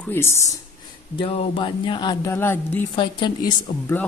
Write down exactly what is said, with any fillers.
quiz. Jawabannya adalah division is a block